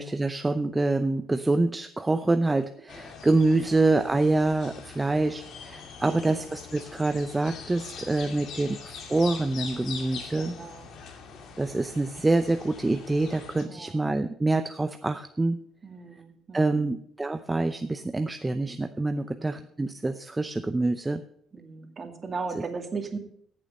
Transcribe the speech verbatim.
möchte da schon ge gesund kochen, halt Gemüse, Eier, Fleisch. Aber das, was du jetzt grade sagtest, äh, mit dem gefrorenen Gemüse, das ist 'ne sehr, sehr gute Idee. Da könnte ich mal mehr drauf achten. Mhm, mhm. Ähm, da war ich 'n bisschen engstirnig und habe immer nur gedacht: „Nimmst du das frische Gemüse?“ Mhm, ganz genau. Und wenn das nicht 'n